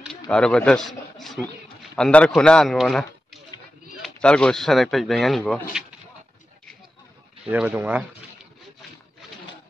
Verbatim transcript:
Karo batas andar khunan gona. Chal go sanak tai bengan bo. Iya badunga.